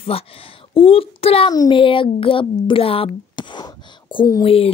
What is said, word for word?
Ultra mega brabo com ele.